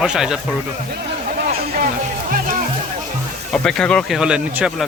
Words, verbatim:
সাইজত সৰুটো অপেক্ষা কৰক শেষ হ'লে নিশ্চয় আপোনাক